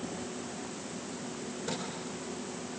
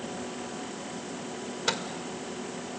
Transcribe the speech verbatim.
(no speech)